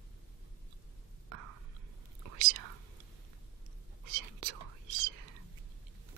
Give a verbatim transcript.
嗯，我想先做一些